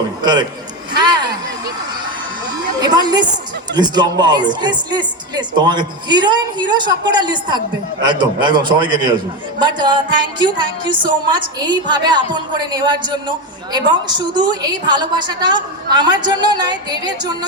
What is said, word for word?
Correct. হ্যাঁ এবার list list লম্বা হবে। লিস্ট লিস্ট লিস্ট তোমাকে হিরোইন হিরো সবকটা লিস্ট থাকবে। একদম একদম সবাইকে নিয়ে আসুন। But thank you thank you so much এইভাবে আপন করে নেওয়ার জন্য, এবং শুধু এই ভালোবাসাটা আমার জন্য নয়, দেবের জন্য।